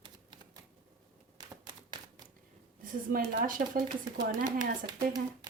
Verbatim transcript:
This is my last shuffle. किसी को आना है आ सकते हैं।